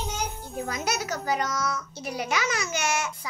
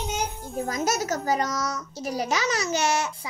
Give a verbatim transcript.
இது வந்ததுக்கு அப்புறம் இதுல தான் நாங்க